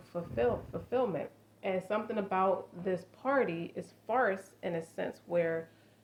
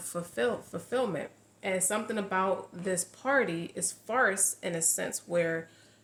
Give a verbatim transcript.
fulfill fulfillment. And something about this party is farce in a sense where